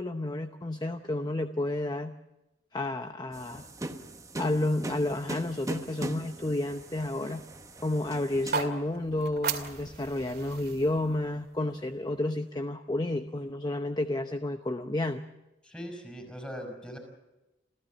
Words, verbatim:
Los mejores consejos que uno le puede dar a, a, a, los, a, los, a nosotros que somos estudiantes ahora, como abrirse al mundo, desarrollar nuevos idiomas, conocer otros sistemas jurídicos y no solamente quedarse con el colombiano. Sí, sí, o sea, tiene